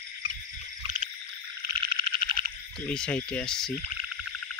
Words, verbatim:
তো এই সাইডে আসছি।